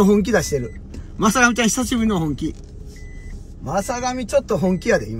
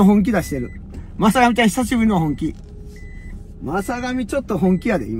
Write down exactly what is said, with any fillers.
本気出してる。まさがみちゃん久しぶりの本気。まさがみちょっと本気やで、今。